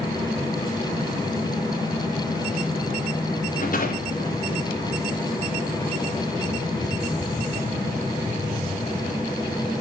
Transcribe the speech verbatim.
(no speech)